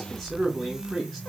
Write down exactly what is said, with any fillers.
considerably increased.